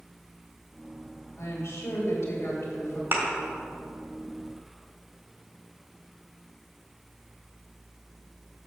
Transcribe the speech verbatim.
I am sure they take after their father.